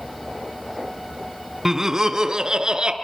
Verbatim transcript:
(no speech)